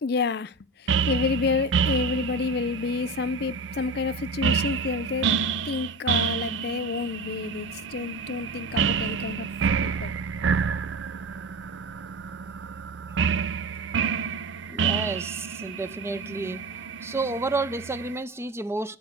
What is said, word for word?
Yeah, everybody, everybody will be some people, some kind of situations. They will they think uh, like their own way. They still don't think about any kind of people. Yes, definitely. So overall, disagreements teach emotion